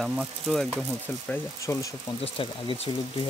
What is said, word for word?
মাত্র একদম wholesale price ষোলোশো পঞ্চাশ টাকা, আগে ছিল দুই